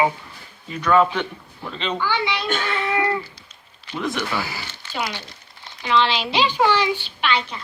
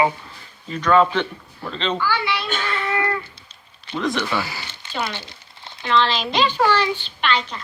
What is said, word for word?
Oh, you dropped it. Where'd it go? I'll name her. What is it thing? Johnny. And I'll name this one Spike.